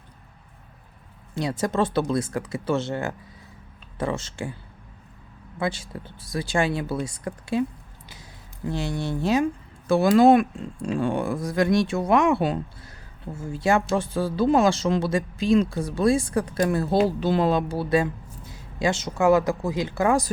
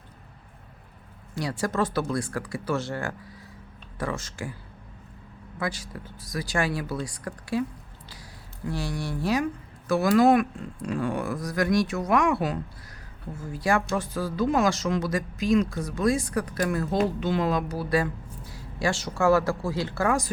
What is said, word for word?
Ні, це просто блискітки, теж трошки. Бачите, тут звичайні блискітки. Ні-ні-ні. То воно, ну, зверніть увагу, я просто думала, що буде пінк з блискітками, голд думала буде. Я шукала таку гель-красу.